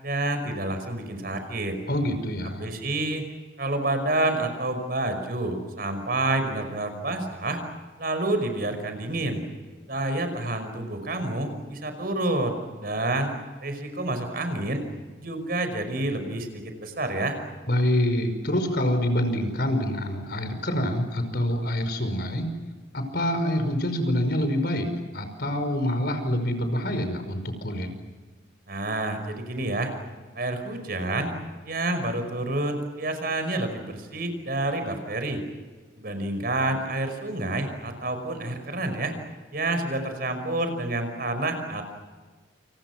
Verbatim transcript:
dan tidak langsung bikin sakit. Oh gitu ya. Tapi sih, kalau badan atau baju sampai benar-benar basah, lalu dibiarkan dingin, daya tahan tubuh kamu bisa turun dan risiko masuk angin juga jadi lebih sedikit besar ya. Baik, terus kalau dibandingkan dengan air keran atau air sungai, apa air hujan sebenarnya lebih baik atau malah lebih berbahaya nggak untuk kulit? Nah, jadi gini ya, air hujan yang baru turun biasanya lebih bersih dari bakteri dibandingkan air sungai ataupun air keran ya, yang sudah tercampur dengan tanah